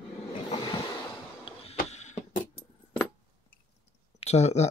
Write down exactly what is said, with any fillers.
So that